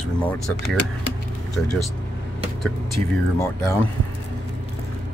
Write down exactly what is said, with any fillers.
remotes up here, which I just took the T V remote down.